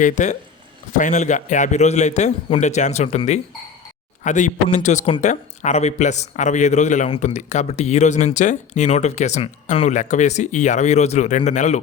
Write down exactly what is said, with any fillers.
అయితే ఫైనల్గా యాభై రోజులు అయితే ఉండే ఛాన్స్ ఉంటుంది. అదే ఇప్పుడు నుంచి చూసుకుంటే అరవై ప్లస్ అరవై ఐదు రోజులు ఇలా ఉంటుంది. కాబట్టి ఈ రోజు నుంచే నీ నోటిఫికేషన్ అని నువ్వు లెక్క వేసి ఈ అరవై రోజులు రెండు నెలలు